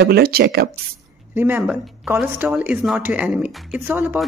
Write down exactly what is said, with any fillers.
regular checkups. Remember, cholesterol is not your enemy. It's all about